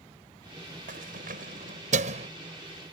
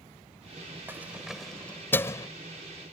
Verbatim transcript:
(no speech)